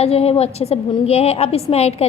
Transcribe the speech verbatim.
जो है वो अच्छे से भुन गया है। अब इसमें ऐड कर